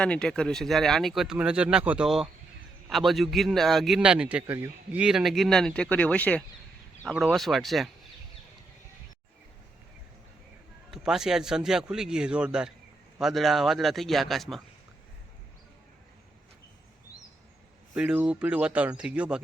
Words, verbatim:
ની ટેકરીઓ છે। જ્યારે આની કોઈ તમે નજર નાખો તો આ બાજુ ગીર ગિરનારની ટેકરીઓ, ગીર અને ગિરનારની ટેકરીઓ વચ્ચે આપણો વસવાટ છે। તો પાછી આજ સંધ્યા ખુલી ગઈ છે જોરદાર, વાદળા વાદળા થઈ ગયા આકાશમાં, પીળું પીળું વાતાવરણ થઈ ગયું બાકી